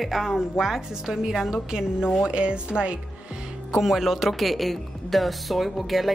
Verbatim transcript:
um, wax estoy mirando que no es like como el otro que eh, the soy will get like